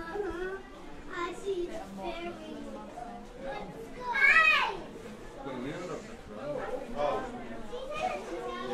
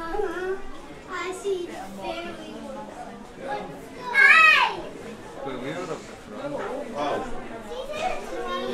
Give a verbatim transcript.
I see very good.